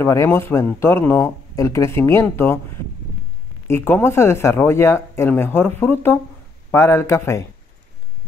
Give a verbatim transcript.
Observaremos su entorno, el crecimiento y cómo se desarrolla el mejor fruto para el café.